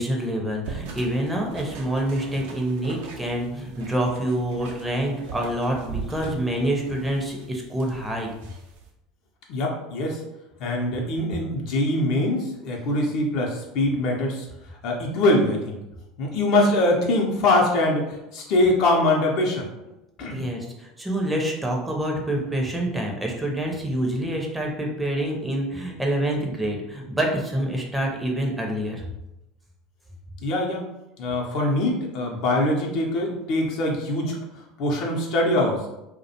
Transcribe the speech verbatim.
level. Even a small mistake in NEET can drop your rank a lot because many students score high. Yup, yes. And in, in J E E mains, accuracy plus speed matters uh, equally, I think. Mm, You must uh, think fast and stay calm under pressure. Yes, so let's talk about preparation time. Students usually start preparing in eleventh grade, but some start even earlier. Yeah, yeah. Uh, for NEET, uh, biology take, takes a huge portion of study hours.